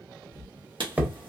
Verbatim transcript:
(no speech)